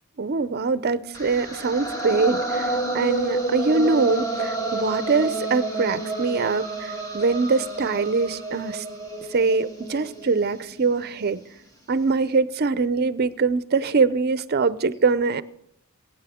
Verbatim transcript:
Oh wow, that's uh, sounds great. And uh, you know what else uh, cracks me up when the stylish uh, s- say just relax your head, and my head suddenly becomes the heaviest object on a